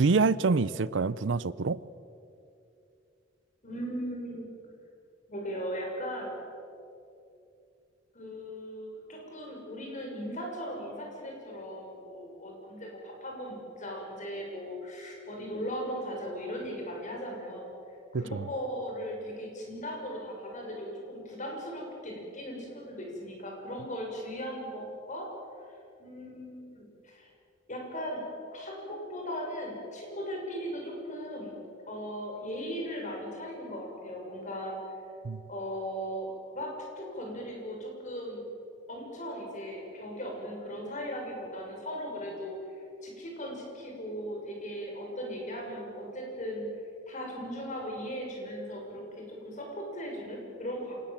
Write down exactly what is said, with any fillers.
주의할 점이 있을까요, 문화적으로? 그러게요. 약간 그 조금 우리는 인사처럼 인사치레처럼 뭐 어- 언제 뭐 밥 한번 먹자, 언제 뭐 어디 놀러 한번 가자, 뭐 이런 얘기 많이 하잖아요. 그런 그죠. 거를 되게 진담으로 다 받아들이고 조금 부담스럽게 느끼는 친구들도 있으니까 그런 걸 주의하는 것과 음 약간 한국보다는 친구들끼리도 조금 어 예의를 많이 차리는 것 같아요. 뭔가 음, 어, 막 툭툭 건드리고 조금 엄청 이제 벽이 없는 그런 사이라기보다는 서로 그래도 지킬 건 지키고 되게 어떤 얘기하면 어쨌든 다 존중하고 이해해 주면서 그렇게 조금 서포트해 주는 그런 관